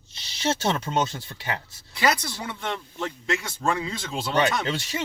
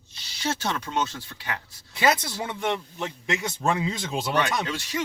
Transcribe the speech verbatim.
shit ton of promotions for Cats. Cats is one of the like biggest running musicals of right. all time. It was huge.